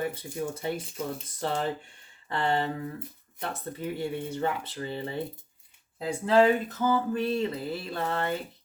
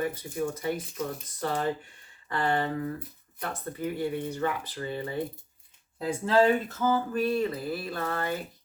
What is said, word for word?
with your taste buds. So um, that's the beauty of these wraps, really. There's no, you can't really like